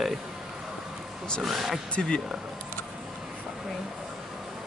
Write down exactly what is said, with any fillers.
Some Activia. Fuck me.